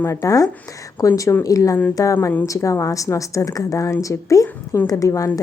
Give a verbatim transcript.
అన్నమాట. కొంచెం ఇల్లంతా మంచిగా వాసన వస్తుంది కదా అని చెప్పి ఇంకా దివాన్